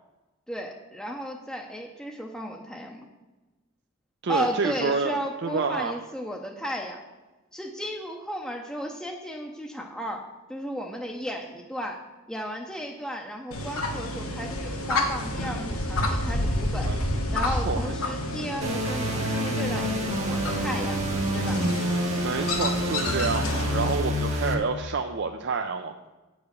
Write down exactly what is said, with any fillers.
对，然后在哎，这时候放我的太阳吗？对，哦，这个时候对，需要播放一次我的太阳。是进入后门之后，先进入剧场二，就是我们得演一段，演完这一段，然后关注的时候开始发放第二幕场景，开始读本，然后同时第二幕跟第这段也是我的太阳，对吧？没错，就是这样。然后我们就开始要上我的太阳了。